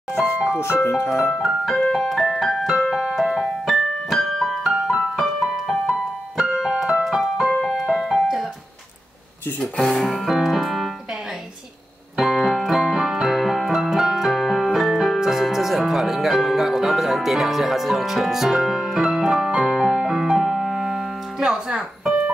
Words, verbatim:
录视频开。对了，继续。预备起。这是这是很快的，应该应该我刚刚不小心点两下，它是用全速。没有这样。